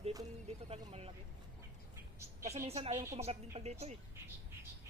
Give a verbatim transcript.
Dito, dito talaga malalaki. Kasi minsan ayaw kumagat din pag dito eh.